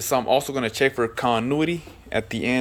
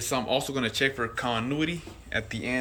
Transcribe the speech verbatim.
So I'm also going to check for continuity at the end.